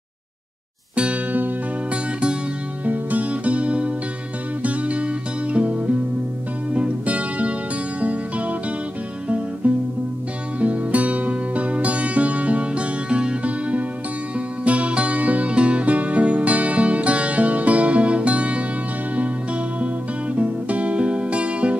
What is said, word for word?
(no speech)